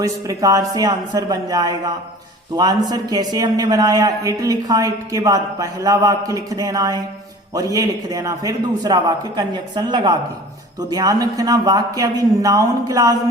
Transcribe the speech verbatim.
तो इस प्रकार से आंसर बन जाएगा। तो आंसर कैसे हमने बनाया, इट लिखा, इट के बाद पहला वाक्य लिख देना है और ये लिख देना फिर दूसरा वाक्य कंजक्शन लगा के। तो ध्यान रखना वाक्य अभी नाउन क्लास